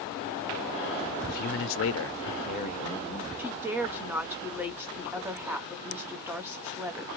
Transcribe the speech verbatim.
A few minutes later, a very old woman. She dared to not to be late to the other half of Mister Darcy's letter.